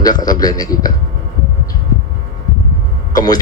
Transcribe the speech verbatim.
kata Belanda kita. Kemudian